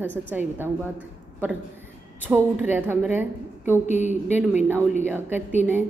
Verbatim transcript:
सच्चाई बताऊँ बात, पर छो उठ रहा था मेरे, क्योंकि डेढ़ महीना हो लिया कहती ने